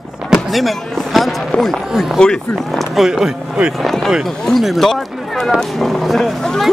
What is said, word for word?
Nehmen, Hand, ui, ui, ui, ui, ui, ui, ui. Du nehmen.